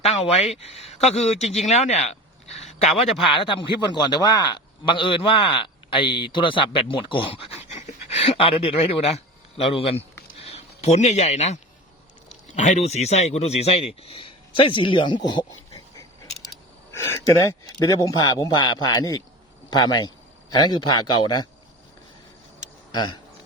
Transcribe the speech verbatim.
ตั้งเอาไว้ก็คือจริงๆแล้วเนี่ยกะว่าจะผ่าแล้วทำคลิปวันก่อนแต่ว่าบังเอิญว่าไอ้โทรศัพท์แบตหมดก่อนอ่ะเดี๋ยวเดี๋ยวให้ดูนะเราดูกันผลใหญ่ๆนะให้ดูสีไส้คุณดูสีไส้ดิไส้สีเหลืองโกเห็นไหมเดี๋ยวเดี๋ยวผมผ่าผมผ่าผ่านี่อีกผ่าใหม่อันนั้นคือผ่าเก่านะอ่า